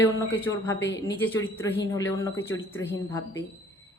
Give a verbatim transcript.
অন্যকে চোর ভাবে, নিজে চরিত্রহীন হলে অন্যকে চরিত্রহীন ভাববে।